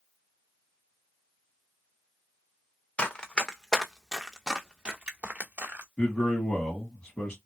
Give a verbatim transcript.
did very well, especially